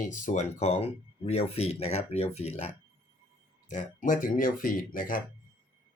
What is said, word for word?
ส่วนของ Real Feed นะครับ Real Feed ละนะเมื่อถึง Real Feed นะครับ